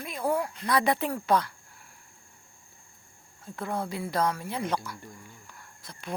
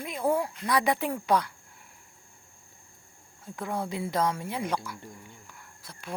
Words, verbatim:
May oh, nadating pa. Ay, grabe ang dami niyan. Lak. Sa